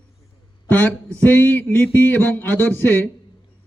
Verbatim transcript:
তার সেই নীতি এবং আদর্শে